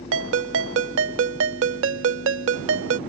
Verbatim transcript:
(no speech)